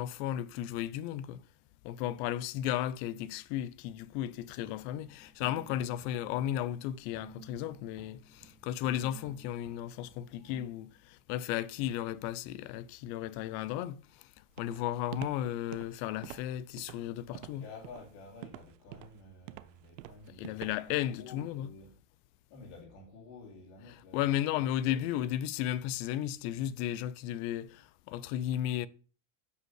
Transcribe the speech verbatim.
l'enfant le plus joyeux du monde, quoi. On peut en parler aussi de Gaara qui a été exclu et qui du coup était très renfermé. Généralement quand les enfants, hormis Naruto qui est un contre-exemple, mais quand tu vois les enfants qui ont eu une enfance compliquée ou bref à qui il leur est passé, à qui il leur est arrivé un drame, on les voit rarement euh, faire la fête et sourire de partout. Gaara, Gaara, il avait quand même, euh, il, avait quand même... il avait la haine de tout le monde. Hein. Non mais il avait Kankuro et la meuf. Ouais mais non, mais au début, au début c'était même pas ses amis, c'était juste des gens qui devaient entre guillemets